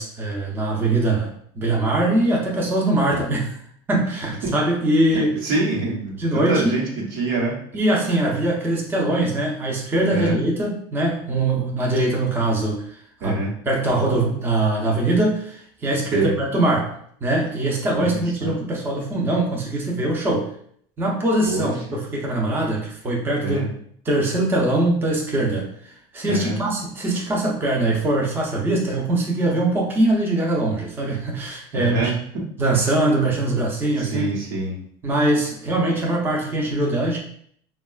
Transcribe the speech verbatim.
é, na Avenida Beira-Mar e até pessoas no mar também, sabe? E Sim, de tanta noite, gente que tinha, né? e assim, havia aqueles telões, né? À esquerda e à É, direita, né? Um, na direita, no caso, a- é, perto da, rodo, da, da avenida, e à esquerda, perto sim. do mar, né? E esses telões Olha permitiram que só. o pessoal do fundão conseguisse ver o show. Na posição que Poxa. eu fiquei com a minha namorada, que foi perto do É, terceiro telão da esquerda, se eu é. esticasse, se esticasse a perna e forçasse a vista, eu conseguia ver um pouquinho ali de Gaga longe, sabe? É, Aham. dançando, mexendo os bracinhos, assim. Sim, sim. Mas realmente a maior parte que a gente viu dela,